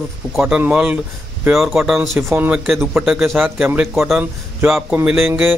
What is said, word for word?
cotton mall pure cotton chiffon के दुपट्टे के साथ कैमरिक कॉटन जो आपको मिलेंगे